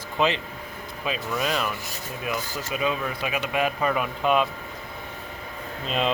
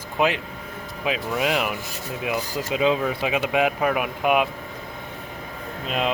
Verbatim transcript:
It's quite, quite round. Maybe I'll flip it over so I got the bad part on top. You know,